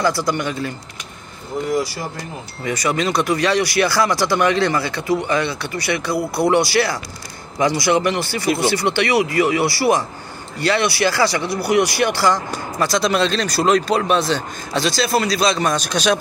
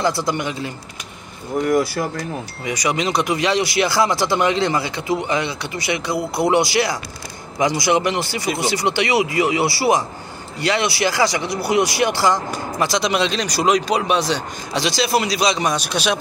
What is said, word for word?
לעצת המרגלים? ויהושע בן נון. ויהושע בן נון כתוב יא יושיעך מצאת המרגלים, הרי כתוב, כתוב שקראו לו הושע, ואז משה רבנו הוסיף לו, הוסיף לו את היוד, יהושע. יא יושיעך, שהקדוש ברוך הוא יושיע אותך מצאת המרגלים, שהוא לא ייפול בזה. אז יוצא איפה מדברי הגמרא, שכאשר